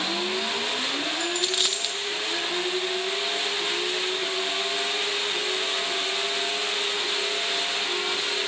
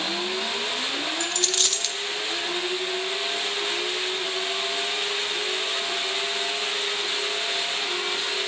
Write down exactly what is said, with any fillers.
(no speech)